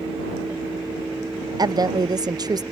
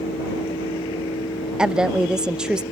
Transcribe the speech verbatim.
Evidently, this intrusive